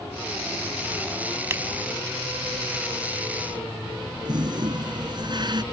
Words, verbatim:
(no speech)